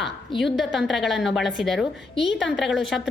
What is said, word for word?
ಯುದ್ಧ ತಂತ್ರಗಳನ್ನು ಬಳಸಿದರು. ಈ ತಂತ್ರಗಳು ಶತ್ರು